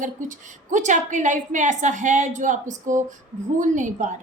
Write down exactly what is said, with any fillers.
अगर कुछ कुछ आपके लाइफ में ऐसा है जो आप उसको भूल नहीं पा रहे,